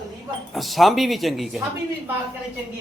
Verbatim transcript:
ਸਾਂਭੀ ਵੀ ਚੰਗੀ ਕਹੇ, ਸਾਂਭੀ ਵੀ ਮਾਲਕ ਨੇ ਚੰਗੀ